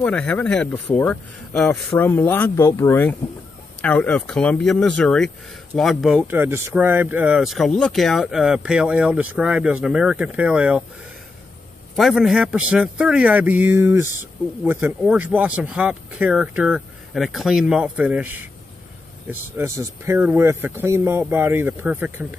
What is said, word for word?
One I haven't had before, uh, from Logboat Brewing out of Columbia, Missouri. Logboat uh, described, uh, it's called Lookout uh, Pale Ale, described as an American Pale Ale. five point five percent, thirty I B Us with an orange blossom hop character and a clean malt finish. It's, this is paired with the clean malt body, the perfect companion.